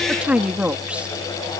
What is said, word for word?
or tiny ropes.